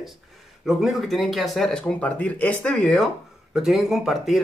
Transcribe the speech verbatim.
Lo único que tienen que hacer es compartir este video, lo tienen que compartir